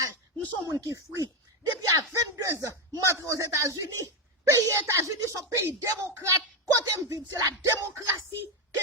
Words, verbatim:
nous sommes monde qui free. Depuis à vingt-deux ans, m'entre aux États-Unis. Pays États-Unis sont pays démocrate. Côté me vivre, c'est la démocratie.